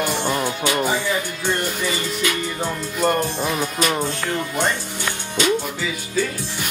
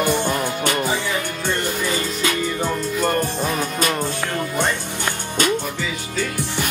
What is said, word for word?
I got the drill thing, you see it on the floor. On the floor. Shoot, what? My bitch thick.